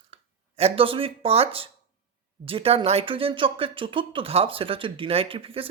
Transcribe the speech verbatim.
এক দশমিক পাঁচ যেটা নাইট্রোজেন চক্রের চতুর্থ ধাপ, সেটা হচ্ছে ডিনাইট্রিফিকেশন।